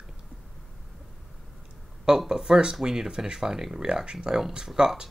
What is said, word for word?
Oh, but first we need to finish finding the reactions. I almost forgot.